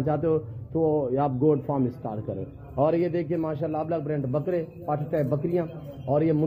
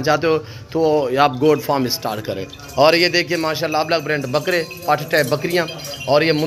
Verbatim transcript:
चाहते हो तो आप गोट फार्म स्टार्ट करें। और ये देखिए माशाल्लाह अलग ब्रांड बकरे, पाठ टाइप बकरियाँ, और ये